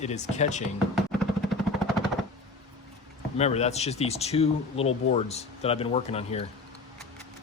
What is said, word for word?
it is catching. Remember, that's just these two little boards that I've been working on here.